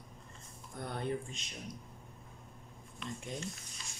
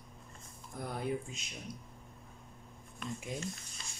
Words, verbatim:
uh, your vision. Okay.